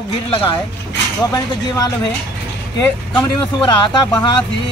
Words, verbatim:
भीड़ लगा है। तो अपने तो ये मालूम है कि कमरे में सो रहा था, वहाँ से